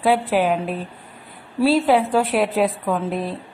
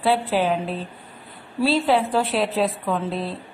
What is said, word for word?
Subscribe చేయండి, మీ ఫ్రెండ్స్తో share చేసుకోండి.